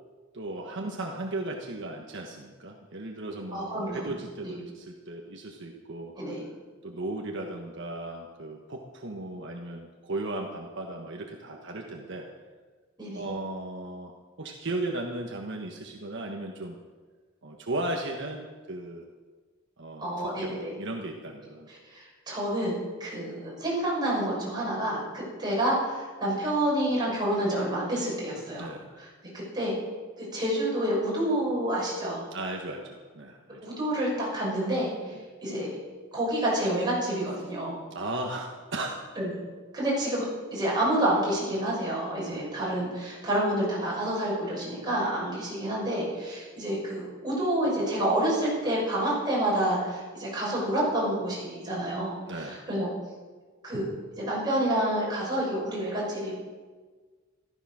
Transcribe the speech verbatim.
또 항상 한결같지가 않지 않습니까? 예를 들어서 뭐 어 해돋이 때도 네. 있을 때 있을 수 있고 네네. 또 노을이라든가 그 폭풍우 아니면 고요한 밤바다 막 이렇게 다 다를 텐데 네네. 어 혹시 기억에 남는 장면이 있으시거나 아니면 좀 어 좋아하시는 그 어 어 풍경 네네네. 이런 게 있다면 저는 그 생각나는 것 중 하나가 그때가 남편이랑 결혼한 지 얼마 안 됐을 때였어요. 네. 네 그때 그 제주도에 우도 아시죠? 알죠, 알죠. 네 그 알죠. 우도를 딱 갔는데 음. 이제 거기가 제 외갓집이거든요. 아. 예. 근데 지금 이제 아무도 안 계시긴 하세요. 이제 음. 다른 다른 분들 다 나가서 살고 이러시니까 안 계시긴 한데 이제 그 우도 이제 제가 어렸을 때 방학 때마다 이제 가서 놀았던 곳이잖아요. 네. 그래서 그 이제 남편이랑 가서 이게 우리 외갓집이